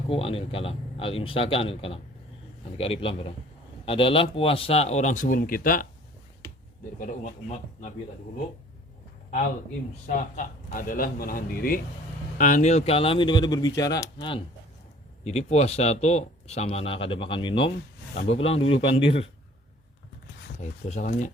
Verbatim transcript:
ku anil kalam, al-imsaka anil kalam. Nanti alif lam ya. Adalah puasa orang sebelum kita daripada umat-umat Nabi tadi dulu. Al-imsaka adalah menahan diri anil kalami daripada berbicaraan. Jadi puasa itu sama nak ada makan minum, tambah pulang dulu pandir. Itu salahnya.